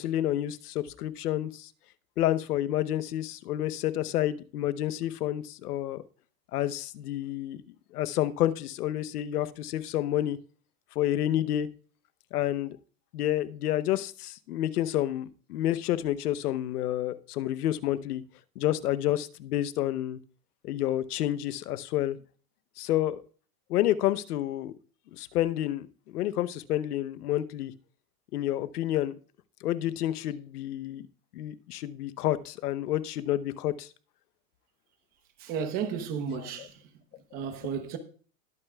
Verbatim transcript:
canceling unused subscriptions, plans for emergencies. Always set aside emergency funds, or as the as some countries always say, you have to save some money for a rainy day. And they they are just making some make sure to make sure some uh, some reviews monthly, just adjust based on your changes as well. So when it comes to spending, when it comes to spending monthly, in your opinion, what do you think should be should be cut and what should not be cut? Yeah, thank you so much. Uh, for example.